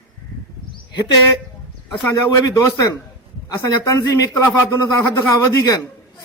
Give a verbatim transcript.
हिते असांजा उहे बि दोस्त आहिनि, असांजा तंज़ीमी इख़्तिलाफ़ात उन सां हद खां वधीक आहिनि।